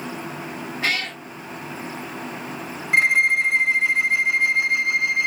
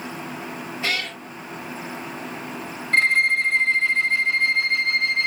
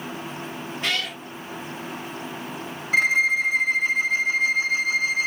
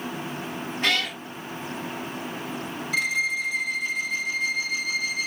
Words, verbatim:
(no speech)